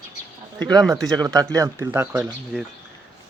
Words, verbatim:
तिकडं ना तिच्याकडे ताटली आण तिला दाखवायला, म्हणजे